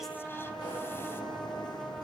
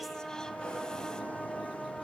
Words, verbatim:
(no speech)